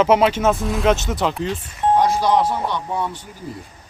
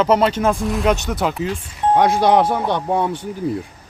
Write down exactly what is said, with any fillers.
Çapa makinasının kaçlı takıyoruz? Karşıda Hasan da bağımlısını demiyor.